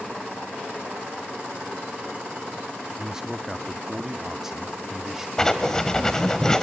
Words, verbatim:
He must look after forty oxen and be sure